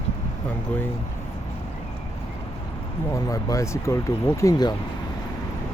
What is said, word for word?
I'm going on my bicycle to Wokingham.